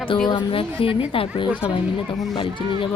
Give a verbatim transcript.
তো আমরা খেয়ে নিই, তারপরে সবাই মিলে তখন বাড়ি চলে যাবো।